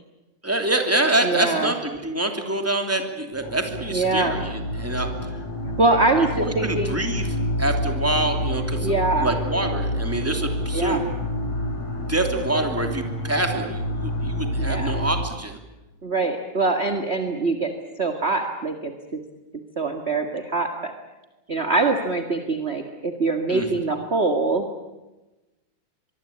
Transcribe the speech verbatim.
Uh, yeah, yeah, that that's Yeah. nothing. If you want to go down that that that's pretty scary, Yeah. and and, uh, Well, I was people just couldn't thinking breathe after a while, you know, 'cause of Yeah. like water. I mean, there's a Yeah. certain depth of water where if you pass it, you would you would have no Yeah. oxygen. Right. Well, and and you get so hot, like, it's just it's so unbearably hot, but, you know, I was more thinking, like, if you're making Mhm. the hole